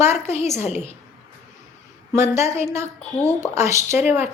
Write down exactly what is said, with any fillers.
बारकही झाली. मंदाताईंना खूप आश्चर्य वाटलं.